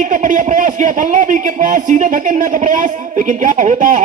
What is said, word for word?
का बढ़िया प्रयास किया, बल्ला भी के पास सीधे धकेलने का प्रयास, लेकिन क्या होता